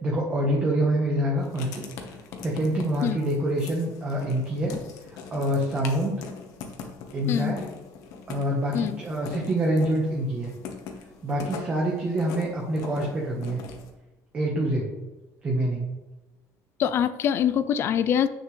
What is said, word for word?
देखो ऑडिटोरियम में मिल जाएगा फर्स्ट। सेकेंड थिंग वहाँ की डेकोरेशन इनकी है, साउंड इनका है, और बाकी सिटिंग अरेंजमेंट इनकी है। बाकी सारी चीज़ें हमें अपने कॉस्ट पे करनी है, ए टू जेड रिमेनिंग। तो आप क्या इनको कुछ आइडियाज